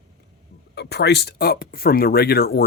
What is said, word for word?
priced up from the regular